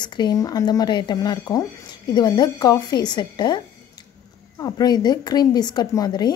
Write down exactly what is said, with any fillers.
Ice cream அந்த மாதிரி ஐட்டம்லாம் இருக்கும். இது வந்து காஃபி செட்டு. அப்புறம் இது க்ரீம் பிஸ்கட் மாதிரி.